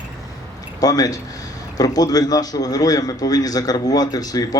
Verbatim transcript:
Пам'ять про подвиг нашого героя ми повинні закарбувати в своїй пам'яті.